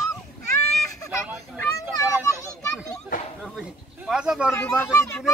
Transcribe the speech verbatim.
Masa baru dimasakin gini